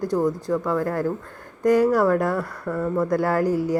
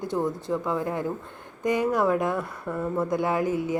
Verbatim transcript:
ചോദിച്ചു. അപ്പോൾ അവരാരും തേങ്ങ അവിടെ മുതലാളി ഇല്ല